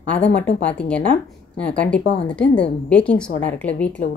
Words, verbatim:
அதை மட்டும் பார்த்திங்கன்னா கண்டிப்பாக வந்துட்டு இந்த பேக்கிங் சோடா இருக்குல்ல வீட்டில்